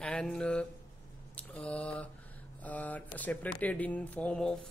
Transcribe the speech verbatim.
and uh, uh, uh, separated in form of